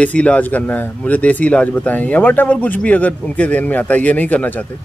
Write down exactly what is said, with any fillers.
देसी इलाज करना है, मुझे देसी इलाज बताएं या वट एवर कुछ भी अगर उनके ज़हन में आता है, ये नहीं करना चाहते